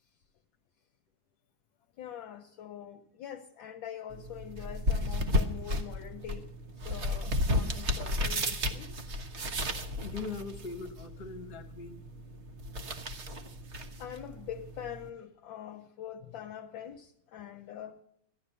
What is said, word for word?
Yeah, so yes, and I also enjoy some of the more modern takes uh, on historical mysteries. Do you have a favorite author in that vein? I'm a big fan of uh, Tana French, and uh,